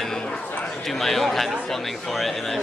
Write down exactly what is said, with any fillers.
and do my own kind of plumbing for it, and I